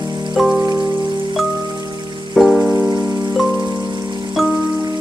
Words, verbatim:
(no speech)